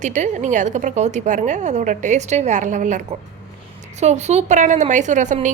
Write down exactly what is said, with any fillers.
ஊற்றிட்டு நீங்கள் அதுக்கப்புறம் கவுத்தி பாருங்கள், அதோட டேஸ்ட்டே வேறு லெவலில் இருக்கும். ஸோ சூப்பரான இந்த மைசூர் ரசம் நீங்கள்